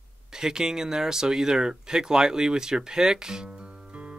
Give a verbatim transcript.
picking in there, so either pick lightly with your pick